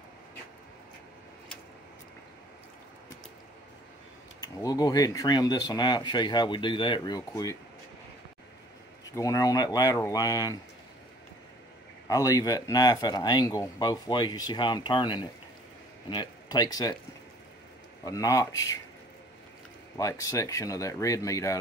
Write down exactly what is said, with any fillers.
We'll go ahead and trim this one out, show you how we do that real quick. Just going there on that lateral line. I leave that knife at an angle both ways. You see how I'm turning it, and it takes that a notch like section of that red meat out